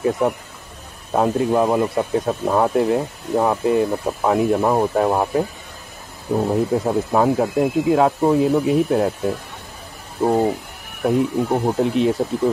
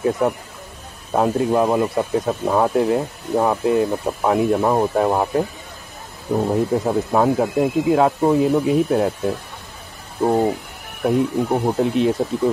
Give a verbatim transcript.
के सब तांत्रिक बाबा लोग सब के सब नहाते हुए जहाँ पे मतलब पानी जमा होता है वहाँ पे, तो वहीं पे सब स्नान करते हैं, क्योंकि रात को ये लोग यहीं पे रहते हैं, तो कहीं इनको होटल की ये सब की कोई